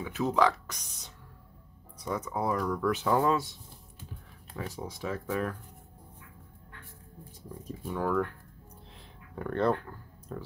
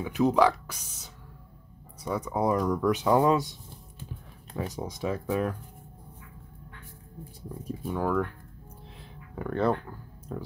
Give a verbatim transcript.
the toolbox. So that's all our reverse hollows. Nice little stack there. So keep them in order. There we go.